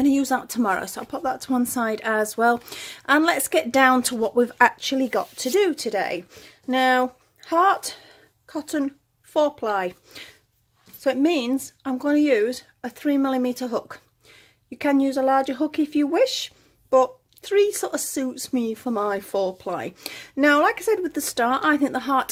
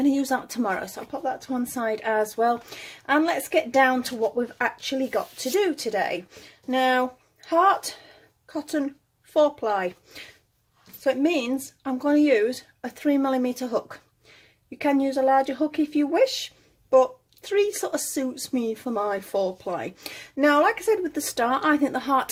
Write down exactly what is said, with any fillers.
going to use that tomorrow, so I'll put that to one side as well. And let's get down to what we've actually got to do today. Now, heart cotton four ply, so it means I'm going to use a three millimeter hook. You can use a larger hook if you wish, but three sort of suits me for my four ply. Now, like I said with the start, I think the heart